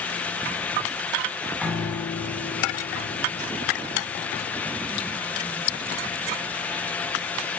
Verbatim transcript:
(no speech)